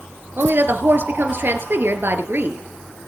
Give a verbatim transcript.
only that the horse becomes transfigured by degrees.